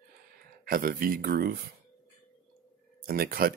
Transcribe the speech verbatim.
have a V groove, and they cut